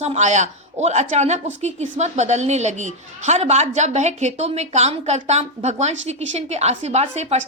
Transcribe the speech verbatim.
मौसम आया और अचानक उसकी किस्मत बदलने लगी। हर बार जब वह खेतों में काम करता, भगवान श्री कृष्ण के आशीर्वाद से